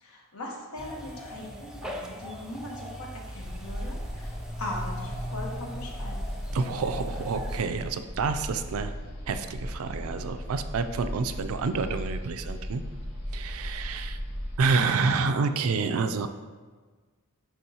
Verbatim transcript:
Was wäre mit K I, die niemand sofort erkennen würde, aber dich vollkommen beschreibt? Oh, okay, also das ist eine heftige Frage. Also, was bleibt von uns, wenn nur Andeutungen übrig sind? Hm? Okay, also